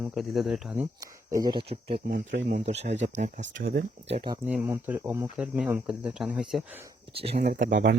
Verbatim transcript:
আমাকে দিলে ধরে টানি এই যে এটা ছোট্ট এক মন্ত্র, এই মন্ত্রের সাহায্যে আপনার কাজটা হবে। এটা আপনি মন্ত্রের অমুকের মেয়ে অমুকের দিলে টানি হয়েছে, সেখান থেকে তার বাবার